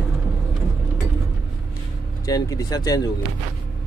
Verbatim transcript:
चैन की दिशा चेंज होगी।